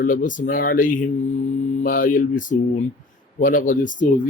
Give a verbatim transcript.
لبسنا عليهم ما يلبسون ولقد استهزئ